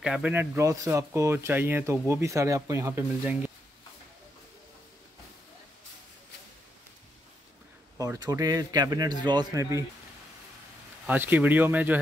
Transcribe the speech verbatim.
Cabinet drawers आपको चाहिए तो वो भी सारे आपको यहाँ पे मिल जाएंगे। और छोटे कैबिनेट ड्रॉर्स में भी आज की वीडियो में जो है